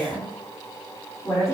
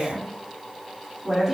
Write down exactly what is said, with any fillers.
Whatever